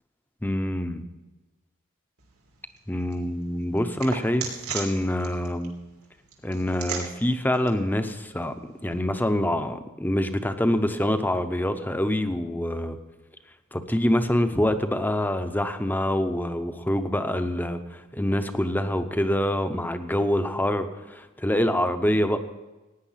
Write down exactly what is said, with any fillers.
مم. مم. بص انا شايف ان ان في فعلا ناس، يعني مثلا مش بتهتم بصيانة عربياتها قوي، و فبتيجي مثلا في وقت بقى زحمة و- وخروج بقى ال... الناس كلها وكده مع الجو الحار، تلاقي العربية بقى